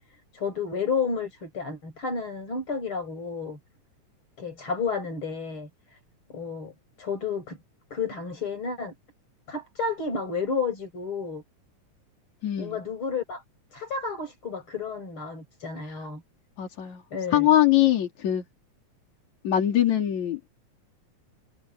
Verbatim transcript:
저도 외로움을 절대 안 타는 성격이라고 이렇게 자부하는데, 어, 저도 그, 그 당시에는 갑자기 막 외로워지고 뭔가 음, 누구를 막 찾아가고 싶고 막 그런 마음 있잖아요. 맞아요. 예, 상황이 그 만드는